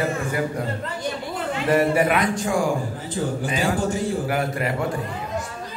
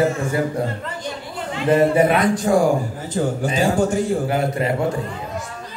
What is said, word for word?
Cierto, cierto. De, de rancho. De rancho, los tres potrillos. Los tres potrillos.